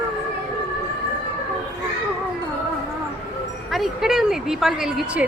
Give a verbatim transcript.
అది ఇక్కడే ఉంది దీపాలు వెలిగించేది.